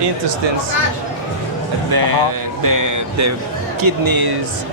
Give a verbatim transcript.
intestines, the, the, the kidneys,